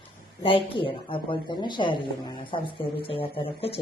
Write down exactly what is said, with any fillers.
Like ചെയ്യണം, അതുപോലെ തന്നെ ഷെയർ ചെയ്യണം, സബ്സ്ക്രൈബ് ചെയ്യാത്തവരൊക്കെ ചെയ്യണം.